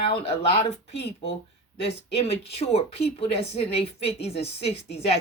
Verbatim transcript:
A lot of people that's immature, people that's in their fifties and sixties,